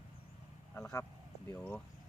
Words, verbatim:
เอาละครับเดี๋ยว